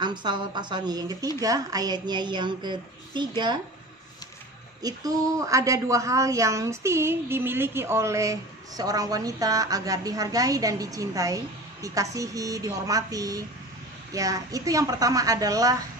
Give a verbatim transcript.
Amsal pasalnya yang ketiga, ayatnya yang ketiga, itu ada dua hal yang mesti dimiliki oleh seorang wanita agar dihargai dan dicintai, dikasihi, dihormati. Ya, itu yang pertama adalah